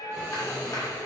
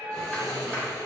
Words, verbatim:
(no speech)